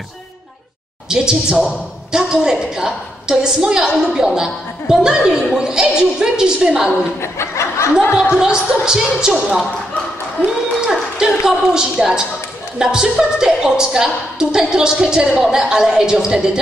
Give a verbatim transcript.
Wiecie co? Ta torebka to jest moja ulubiona, bo na niej mój Edziu wypisz wymaluj. No po prostu cięciuno. Mm, tylko buzi dać. Na przykład te oczka, tutaj troszkę czerwone, ale Edzio wtedy też